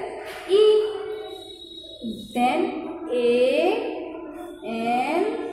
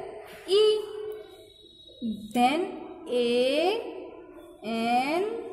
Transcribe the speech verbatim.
E, then A, N,